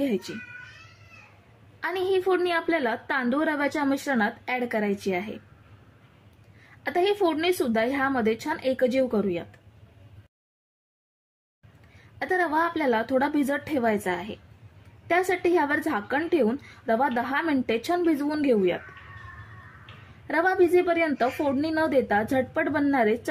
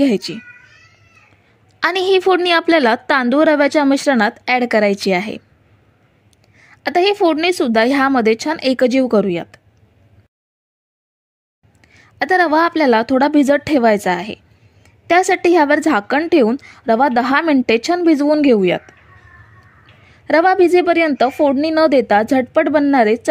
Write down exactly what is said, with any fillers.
घ्यायची आणि ही फोडणी आपल्याला तांदूळ रव्याच्या मिश्रणात ॲड करायची आहे। आता ही फोडणी सुद्धा ह्यामध्ये छान एकजीव करूयात। आता रवा आपल्याला थोडा भिजत ठेवायचा आहे, त्यासाठी ह्यावर झाकण ठेवून रवा दहा मिनिटे छान भिजवून घेऊयात। रवा भिजेपर्यंत फोडणी न देता झटपट बनणारे